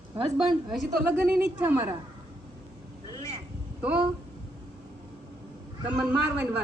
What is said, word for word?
husband હજી તો લગ્ન નહીં થયા મારા તો તમને મારવાની વાત